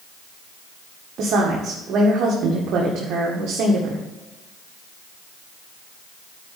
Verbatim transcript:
Besides, the way her husband had put it to her was singular.